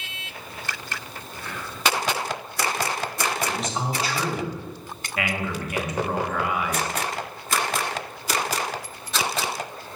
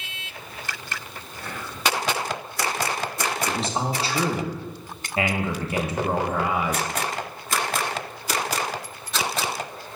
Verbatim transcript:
It was all true. Anger began to grow in her eyes.